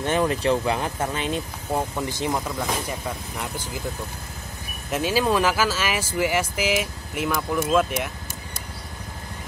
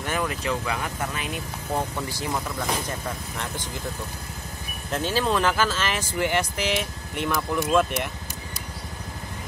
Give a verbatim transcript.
Sebenarnya udah jauh banget karena ini kondisinya motor belakangnya ceper. Nah itu segitu tuh. Dan ini menggunakan A S W S T lima puluh watt ya.